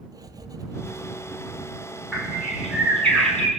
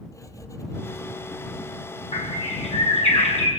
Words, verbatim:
(no speech)